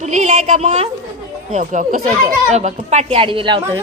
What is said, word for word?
तू लिहिलाय का मग कसं पाठी आडवी लावतोय